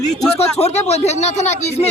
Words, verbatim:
उसको छोड़ के भेजना था ना कि इसमें